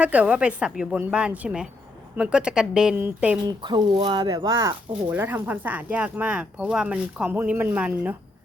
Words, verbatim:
ถ้าเกิดว่าไปสับอยู่บนบ้านใช่ไหมมันก็จะกระเด็นเต็มครัวแบบว่าโอ้โหแล้วทำความสะอาดยากมากเพราะว่ามันของพวกนี้มันมันเนาะ